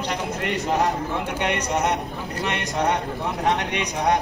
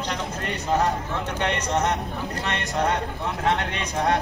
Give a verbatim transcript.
शतं श्री स्वाहा ओम दुर्गाय स्वाहा ओम भीमाय स्वाहा ओम भ्रामर्यै स्वाहा